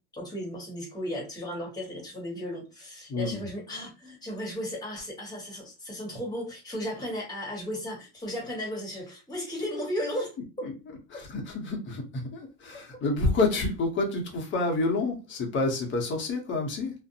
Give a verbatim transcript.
Dans tous les morceaux disco, il y a toujours un orchestre, il y a toujours des violons et à chaque fois Mmh. je me dis: «Ah! J'aimerais jouer ça, ah c'est ah ça ça ça sonne trop beau, il faut que j'apprenne à à jouer ça, il faut que j'apprenne à jouer ça». Je fais: «Où est-ce qu'il est mon violon?» Mais pourquoi tu pourquoi tu trouves pas un violon? C'est pas c'est pas sorcier quand même, si?